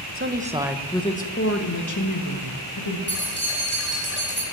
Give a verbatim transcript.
Sunnyside, with its forward-reaching view.